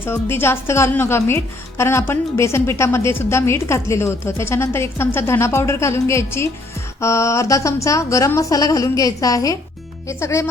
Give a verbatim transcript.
अगदी जास्त घालू नका मीठ, कारण आपण बेसन पिठामध्ये सुद्धा मीठ घातलेलं होतं. त्याच्यानंतर एक चमचा धना पावडर घालून घ्यायची, अर्धा चमचा गरम मसाला घालून घ्यायचा आहे. हे सगळे